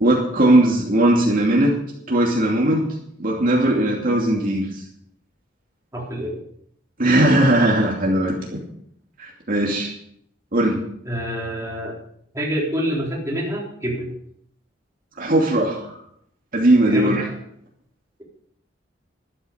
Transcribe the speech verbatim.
What comes once in a minute, twice in a moment, but never in a thousand years. حرف ال حلوة. ماشي، قول. آه... حاجة كل ما خدت منها كبرت. حفرة قديمة دي برضه.